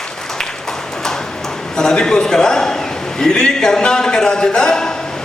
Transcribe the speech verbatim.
ಅದಕ್ಕೋಸ್ಕರ ಇಡೀ ಕರ್ನಾಟಕ ರಾಜ್ಯದ